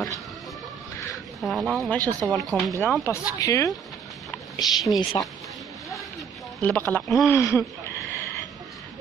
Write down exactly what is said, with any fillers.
فوالا ماشي نصورلكم بلا باسكو الشميسه البقله